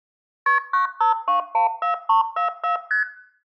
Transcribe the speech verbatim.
(no speech)